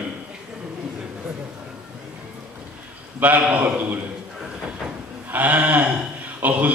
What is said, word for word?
बार बहुत दूर है। हाँ और